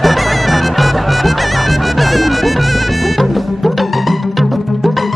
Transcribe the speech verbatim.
(no speech)